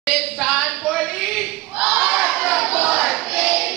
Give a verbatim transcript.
It's time for the